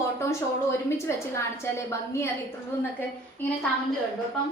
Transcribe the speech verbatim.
Photo ഷോളും ഒരുമിച്ച് വെച്ച് കാണിച്ചാലേ ഭംഗി അറിയത്തുള്ളൂ എന്നൊക്കെ ഇങ്ങനെ കമന്റ് കണ്ടു. അപ്പം